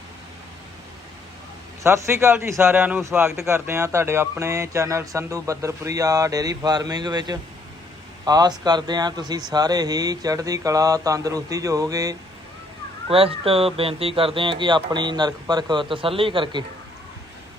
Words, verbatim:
ਸਤਿ ਸ੍ਰੀ ਅਕਾਲ ਜੀ ਸਾਰਿਆਂ ਨੂੰ, ਸਵਾਗਤ ਕਰਦੇ ਹਾਂ ਤੁਹਾਡੇ ਆਪਣੇ channel Sandhu Badarpuria dairy farming ਵਿੱਚ। ਆਸ ਕਰਦੇ ਹਾਂ ਤੁਸੀਂ ਸਾਰੇ ਹੀ ਚੜ੍ਹਦੀ ਕਲਾ ਤੰਦਰੁਸਤੀ 'ਚ ਹੋਵੋਗੇ। ਰਿਕੁਐਸਟ ਬੇਨਤੀ ਕਰਦੇ ਹਾਂ ਕਿ ਆਪਣੀ ਨਰਖ ਪਰਖ ਤਸੱਲੀ ਕਰਕੇ